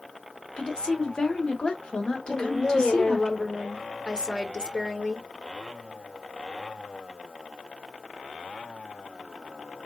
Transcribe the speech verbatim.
And it seems very neglectful not to come to see her. Lumberman, I sighed despairingly.